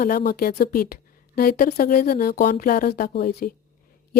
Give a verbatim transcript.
मला मक्याचं पीठ नाहीतर सगळेजण कॉर्नफ्लॉवरच दाखवायचे.